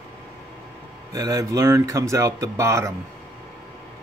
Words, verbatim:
that I've learned comes out the bottom.